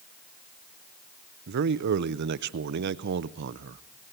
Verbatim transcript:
Very early the next morning, I called upon her.